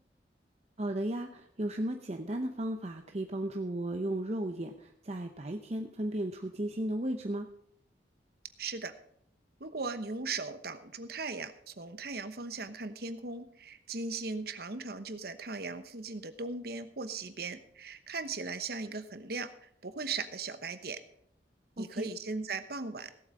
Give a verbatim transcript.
好的呀，有什么简单的方法可以帮助我用肉眼在白天分辨出金星的位置吗？是的，如果你用手挡住太阳，从太阳方向看天空，金星常常就在太阳附近的东边或西边，看起来像一个很亮、不会闪的小白点。你可以？OK。先在傍晚